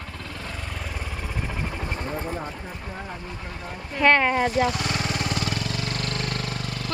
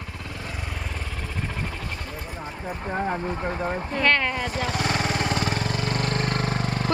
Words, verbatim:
হ্যাঁ হ্যাঁ হ্যাঁ যাও।